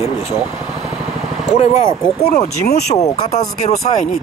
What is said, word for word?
見えるでしょ。これはここの事務所を片付ける際に